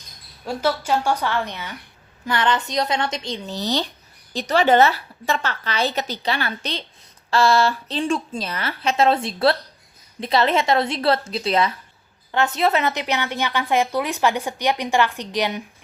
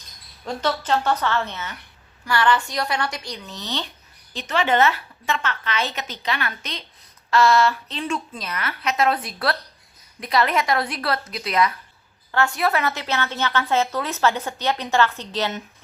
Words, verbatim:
Untuk contoh soalnya, nah rasio fenotip ini itu adalah terpakai ketika nanti uh, induknya heterozigot dikali heterozigot gitu ya. Rasio fenotip yang nantinya akan saya tulis pada setiap interaksi gen